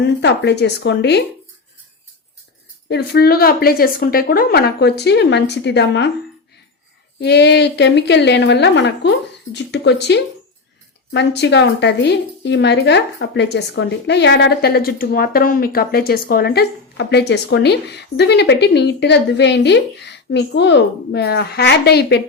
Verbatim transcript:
అంతా అప్లై చేసుకోండి. ఇది ఫుల్గా అప్లై చేసుకుంటే కూడా మనకు వచ్చి మంచిదిదమ్మా. ఏ కెమికల్ లేని వల్ల మనకు జుట్టుకొచ్చి మంచిగా ఉంటుంది. ఈ మరిగా అప్లై చేసుకోండి. ఇలా ఏడాడ తెల్ల జుట్టు మాత్రం మీకు అప్లై చేసుకోవాలంటే అప్లై చేసుకోండి. దువ్విని పెట్టి నీట్గా దువ్వేయండి. మీకు హెయిర్ డై పెట్టి